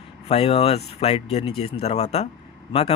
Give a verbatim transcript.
five hours flight journey చేసిన తర్వాత మా